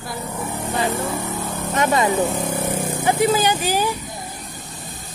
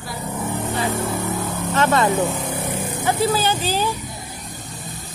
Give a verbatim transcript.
Balo. Ah, balo. Ati maya di.